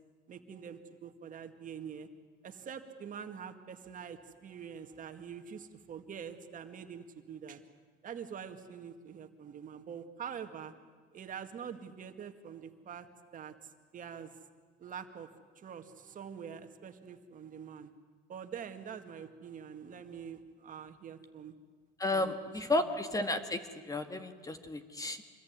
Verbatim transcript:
making them to go for that D N A, except the man had personal experience that he refused to forget that made him to do that. That is why we still need to hear from the man. But however, it has not deviated from the fact that there's lack of trust somewhere, especially from the man. But then, that's my opinion. Let me uh, hear from um, Um, before Christiana takes the ground, let me just do it.